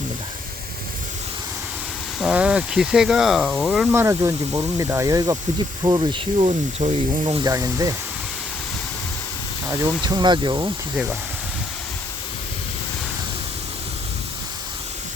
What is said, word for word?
아, 기세가 얼마나 좋은지 모릅니다. 여기가 부지포를 씌운 저희 용농장인데 아주 엄청나죠, 기세가.